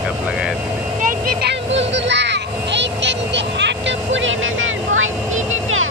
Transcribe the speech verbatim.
cup লাগায় দিলে দেখতে চান বন্ধুরা এই ট্রেনটি এত পরিমাণের ভয় দিতে